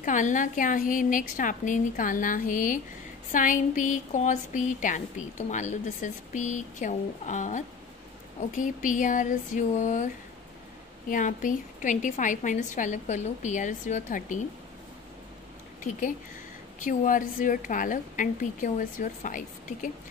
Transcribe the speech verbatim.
निकालना क्या है, नेक्स्ट आपने निकालना है sign P, cos P, tan P. तो मान लो this is P Q R, okay. P R is your यहाँ पे ट्वेंटी फाइव माइनस ट्वेल्व कर लो, P R is your thirteen, ठीक है। Q R is your twelve and P Q is your five, ठीक है।